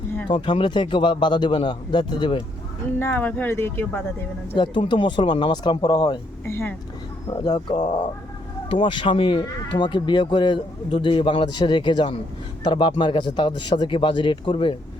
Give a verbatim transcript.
তোমার ফ্যামিলি থেকে কেউ বাধা দেবে না, দায়িত্ব দেবে না? আমার ফ্যামিলি থেকে কেউ বাধা দেবে না। যাক, তুমি তো মুসলমান, নামাজ কালাম পড়া হয়? হ্যাঁ। যাক, তোমার স্বামী তোমাকে বিয়ে করে যদি বাংলাদেশে রেখে যান তার বাপ মায়ের কাছে, তাদের সাথে কি বাজে রেট করবে?